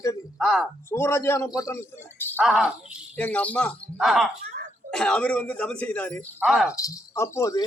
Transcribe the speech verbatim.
சூரஜான பட்டணத்துல எங்க அம்மா அவரு வந்து தவம் செய்தாரு. அப்போது